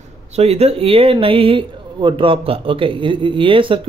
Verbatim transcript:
सो इधर ये नहीं ही ड्रॉप का, ओके ये सर्किट